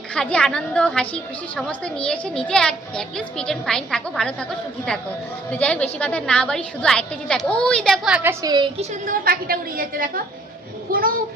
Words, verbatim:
কাজে আনন্দ হাসি খুশি সমস্ত নিয়ে এসে নিজে অ্যাটলিস্ট ফিট অ্যান্ড ফাইন থাকো, ভালো থাকো, সুখী থাকো। তো যাই হোক বেশি কথা না বাড়ি, শুধু আরেকটা যে দেখো ওই দেখো আকাশে কি সুন্দর পাখিটা উড়ে যাচ্ছে, দেখো কোনো